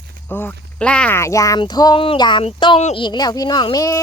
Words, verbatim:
ออกล่ายามทงยามตงอีกแล้วพี่น้องแม่